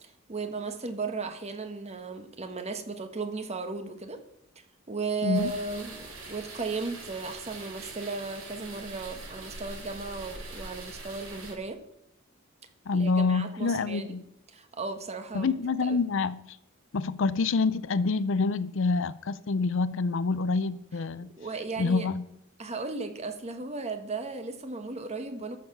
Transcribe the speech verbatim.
وبمثل بره احيانا لما ناس بتطلبني في عروض وكده و... مهم. واتقيمت احسن ممثلة كذا مرة على مستوى الجامعة وعلى مستوى الجمهورية الله، لجامعات حلو مصر قوي. يعني. او طب بصراحة انت مثلا ما ما فكرتيش ان انت تقدمي في برنامج آه، الكاستنج اللي هو كان معمول قريب، آه، اللي هو. ويعني هقول لك اصل هو ده لسه معمول قريب وانا